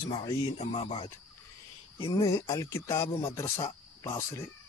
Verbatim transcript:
അജ്മഈൻ അമ്മാ ബഅദ്. ഇന്ന് അൽ കിതാബ് മദ്രസ ക്ലാസ്സിൽ